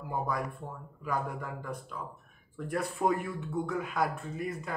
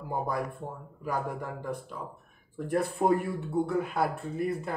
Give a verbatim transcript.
mobile phone rather than desktop. So just for you, Google had released